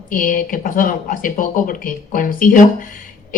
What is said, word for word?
eh, que pasó hace poco porque es conocido.